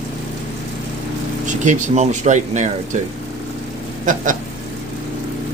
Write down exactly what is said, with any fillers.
She keeps them on the straight and narrow too.